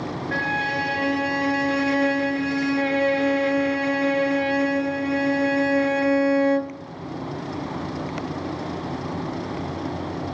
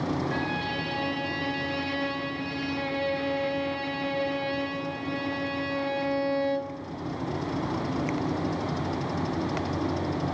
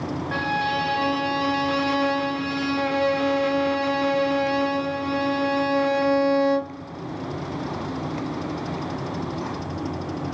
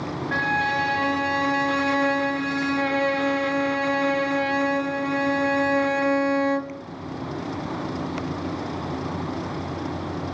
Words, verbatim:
(no speech)